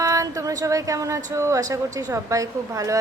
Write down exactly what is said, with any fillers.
তোমরা সবাই কেমন আছো? আশা করছি সবাই খুব ভালো